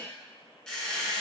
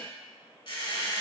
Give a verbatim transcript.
(no speech)